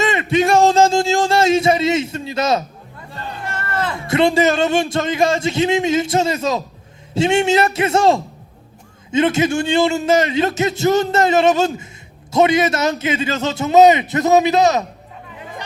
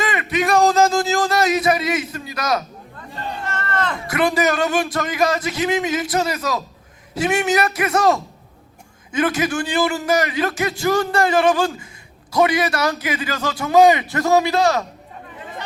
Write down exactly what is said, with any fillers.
비가 오나 눈이 오나 이 자리에 있습니다. 그런데 여러분, 저희가 아직 힘이 일천해서 힘이 미약해서 이렇게 눈이 오는 날, 이렇게 추운 날 여러분 거리에 나앉게 해드려서 정말 죄송합니다.